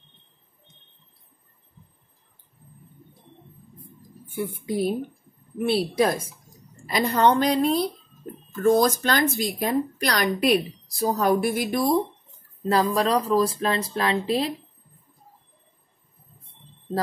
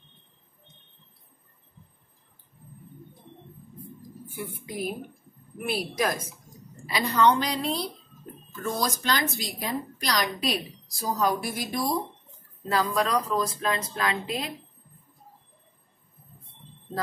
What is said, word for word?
fifteen meters. And how many rose plants we can plant it? So how do we do? Number of rose plants planted.